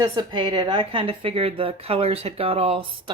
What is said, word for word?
anticipated. I kind of figured the colors had got all stuck